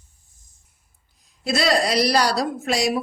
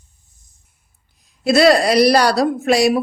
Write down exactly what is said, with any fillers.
ഇത് എല്ലാതും ഫ്ലെയിം